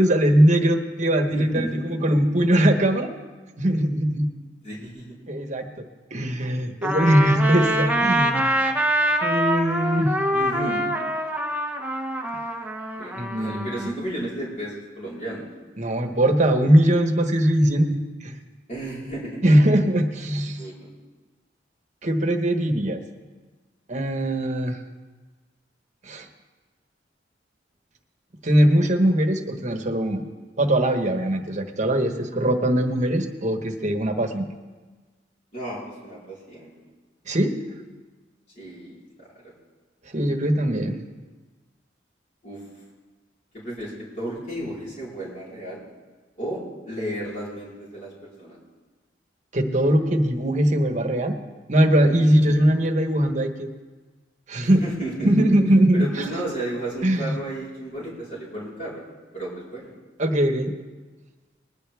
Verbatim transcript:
sale negro y va directamente como con un puño a la cámara. Sí. Exacto. Esa es pero cinco millones de pesos colombianos. No importa, un millón es más que suficiente. ¿Qué preferirías? Ah, ¿tener muchas mujeres o tener solo una? Para toda la vida, obviamente. O sea, que toda la vida estés rotando en mujeres o que esté una para siempre. No, pues una paciente. ¿Sí? Sí, claro. Sí, yo creo que también. Uf, ¿qué prefieres? ¿Que todo lo que dibujes se vuelva real o leer las mentes de las personas? Que todo lo que dibuje se vuelva real. No, pero, y si yo soy una mierda dibujando ahí que. Pero pues no, o sea, dibujas un carro ahí chingón y te sale por un carro. Pero pues bueno. Ok, ok.